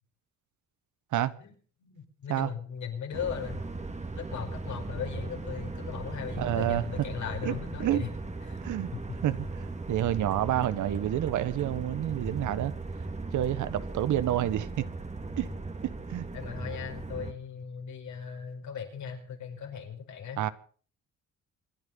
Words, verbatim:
Hả? Nói Sao? chung nhìn mấy đứa gọi là lớp một cấp một rồi vậy, cấp mười cấp một cấp hai bây giờ tới giờ Ờ. tôi cạn lời luôn mình nói vậy. Thì hồi nhỏ ba hồi nhỏ thì dính được vậy thôi chứ không muốn dính nào nữa, chơi với hệ độc tấu piano hay gì. Em mà thôi nha, tôi đi ờ, có việc cái nha, tôi đang có hẹn với bạn á. À